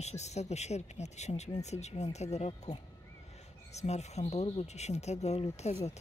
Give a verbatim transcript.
szóstego sierpnia tysiąc dziewięćset dziewiątego roku. Zmarł w Hamburgu dziesiątego lutego